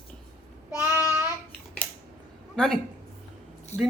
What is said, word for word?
Nani